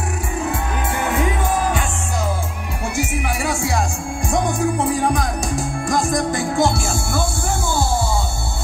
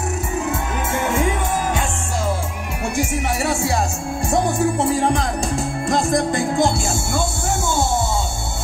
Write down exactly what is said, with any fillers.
Muchísimas gracias. Somos Grupo Miramar. No acepten copias. ¡Nos vemos!